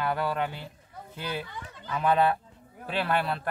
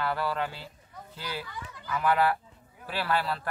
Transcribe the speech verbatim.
आधावर आम्ही हे आम्हाला प्रेम आहे म्हणतात.